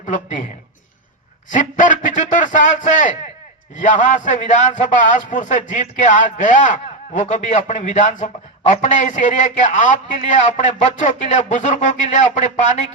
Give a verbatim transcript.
उपलब्धि है। सितर पिछहत्तर साल से यहां से विधानसभा आसपुर से जीत के आ गया, वो कभी अपने विधानसभा अपने इस एरिया के आपके लिए, अपने बच्चों के लिए, बुजुर्गों के लिए, अपने पानी